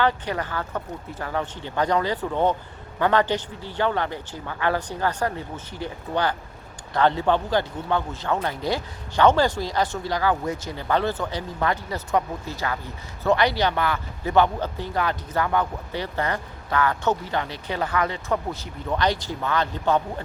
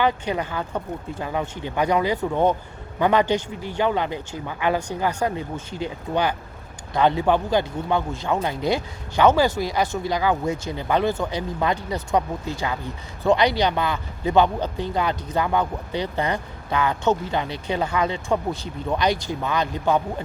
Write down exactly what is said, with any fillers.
ခဲလဟာထွက်ဖို့တီကြတော့ရှိတယ်။ဘာကြောင့်လဲဆိုတော့မမဒက်ရှ်ပီတီရောက်လာတဲ့အချိန်မှာအာလဆင်ကဆက်နေဖို့ရှိတဲ့အတွက်ဒါလီဗာပူးကဒီဂိုးသမားကိုရောင်းနိုင်တယ်။ရောင်းမယ်ဆိုရင်အက်စတွန်ဗီလာကဝယ်ချင်တယ်။ဘာလို့လဲဆိုတော့အမ်မီမာတီနက်စ်ထွက်ဖို့တီကြပြီ။ဆိုတော့အဲ့နေရာမှာလီဗာပူးအသင်းကဒီကစားမကိုအသေးအတန်ဒါထုတ်ပြီးတာနဲ့ခဲလဟာလည်းထွက်ဖို့ရှိပြီးတော့အဲ့အချိန်မှာလီဗာပူး